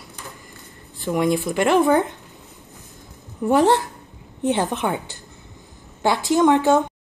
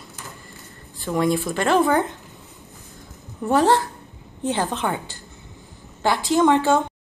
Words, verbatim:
So when you flip it over, voila, you have a heart. Back to you, Marco.